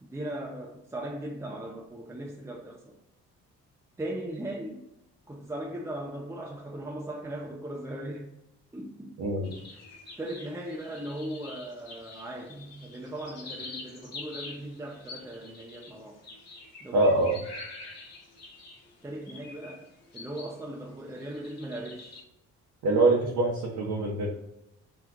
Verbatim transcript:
دي انا كنت زعلان جدا على ليفربول وكان نفسي كانت تخسر. تاني نهائي كنت زعلان جدا على ليفربول عشان خاطر محمد صلاح كان هياخد الكره الذهبيه. تالت نهائي بقى اللي هو عادي، لان طبعا ليفربول وريال مدريد لعبوا ثلاثه نهائيات مع بعض. اه اه تالت نهائي بقى اللي هو اصلا ريال مدريد ما لعبش، اللي هو اللي كسبوا واحد صفر جوه الباب.